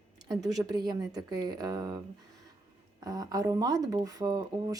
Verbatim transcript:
Дуже приємний такий аромат був у